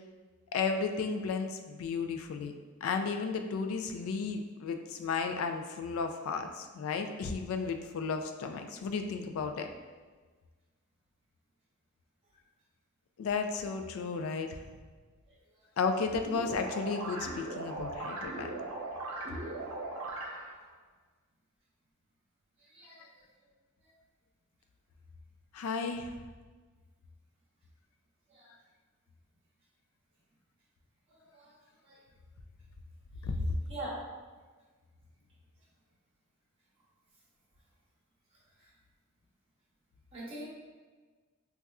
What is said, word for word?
Everything blends beautifully, and even the tourists leave with smile and full of hearts, right? Even with full of stomachs. What do you think about it? That's so true, right? Okay, that was actually good speaking about Hyderabad. Hi. I think